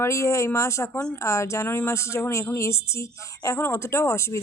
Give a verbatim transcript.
বাড়ি এই মাস এখন, আর জানুয়ারি মাসে যখন এখন এসছি এখন অতটাও অসুবিধা